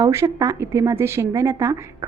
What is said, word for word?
पाहू शकता इथे माझे शेंगदाणे आता